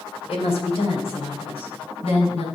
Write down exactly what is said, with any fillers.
It must be done, said Athos. Then,